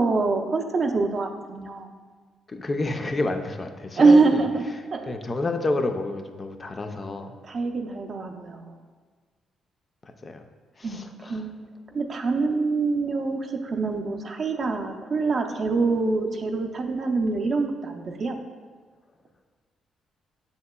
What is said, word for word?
커스텀해서 오더하거든요. 그 그게 그게 맞는 것 같아요. 시럽이 그냥 정상적으로 먹으면 좀 너무 달아서. 달긴 달더라고요. 맞아요. 음. 근데 다른 음료 혹시 그러면 뭐 사이다, 콜라, 제로 제로 탄산음료 이런 것도 안 드세요?